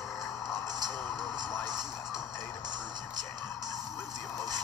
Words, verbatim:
On the toll road of life, you have to pay to prove you can. Live the emotion.